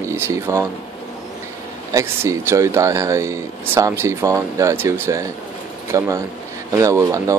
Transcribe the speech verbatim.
二次方 ，x 最大係三次方，又係照寫咁樣，咁就會揾到